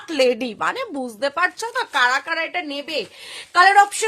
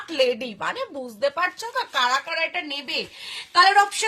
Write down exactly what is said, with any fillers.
Lady, মানে বুঝতে পারছো না কারা কারা এটা নেবে। Colour option